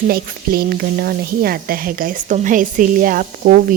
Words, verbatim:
मैं एक्सप्लेन करना नहीं आता है गाइस, तो मैं इसीलिए आपको